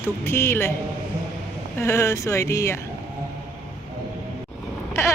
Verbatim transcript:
ทุกที่เลยเออสวยดีอ่ะ